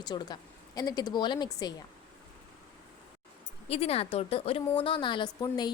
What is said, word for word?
ഒഴിച്ചു കൊടുക്കാം. എന്നിട്ട് ഇതുപോലെ മിക്സ് ചെയ്യാം. ഇതിനകത്തോട്ട് ഒരു മൂന്നോ നാലോ സ്പൂൺ നെയ്യ്